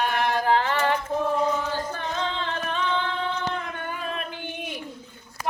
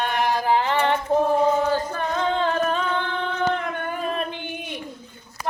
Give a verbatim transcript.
રાખો શરણની